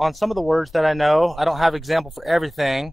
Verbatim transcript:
on some of the words that I know. I don't have example for everything.